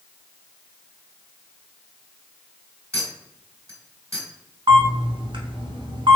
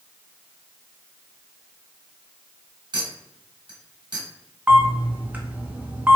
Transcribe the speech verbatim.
(no speech)